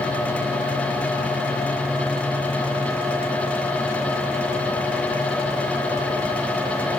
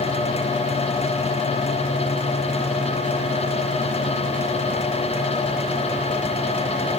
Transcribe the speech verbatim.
(no speech)